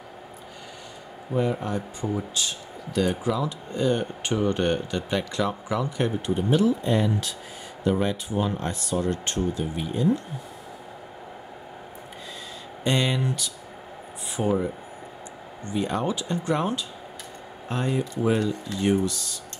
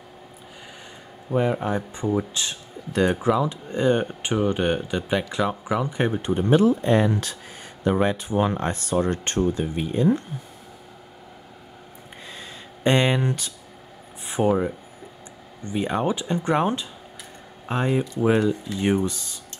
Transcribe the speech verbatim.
where I put the ground uh, to the, the black ground cable to the middle, and the red one I soldered to the V in. And for V out and ground I will use